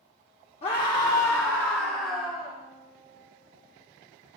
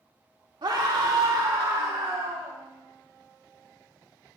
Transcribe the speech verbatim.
(no speech)